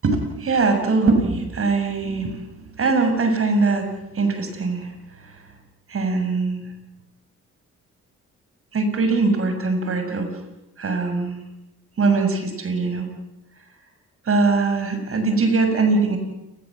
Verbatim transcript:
Yeah, totally. I I don't know, I find that interesting and like pretty important part of um, women's history, you know. But uh, did you get anything